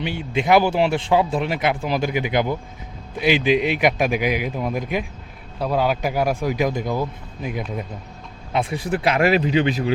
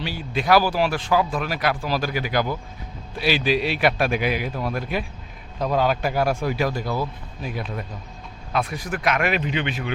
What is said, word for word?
আমি দেখাবো তোমাদের সব ধরনের কার তোমাদেরকে দেখাবো। তো এই দে এই কারটা দেখাই আগে তোমাদেরকে, তারপর আর একটা কার আছে ওইটাও দেখাবো। এই কারটা দেখাও। আজকে শুধু কারের ভিডিও বেশি করি।